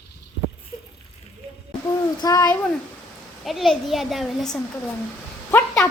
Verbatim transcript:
પૂરું થા આવ્યું ને એટલે જ યાદ આવે લસણ કરવાનું. ફટાફટ